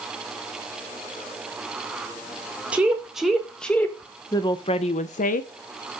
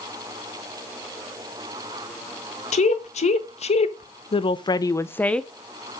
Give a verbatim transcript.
"Cheep, cheep, cheep," little Freddie would say.